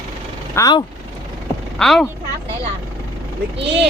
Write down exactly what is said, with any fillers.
เอาเอาครับไหนล่ะมิกกี้